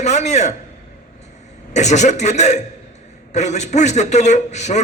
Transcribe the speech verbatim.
Alemania. Eso se entiende. Pero después de todo, son